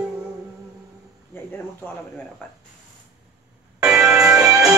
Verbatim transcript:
Y ahí tenemos toda la primera parte.